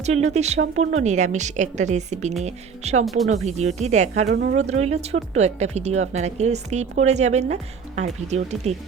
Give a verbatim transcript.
চুল্লুতি সম্পূর্ণ নিরামিষ একটা রেসিপি নিয়ে। সম্পূর্ণ ভিডিওটি দেখার অনুরোধ রইল। ছোট্ট একটা ভিডিও, আপনারা কেউ স্কিপ করে যাবেন না, আর ভিডিওটি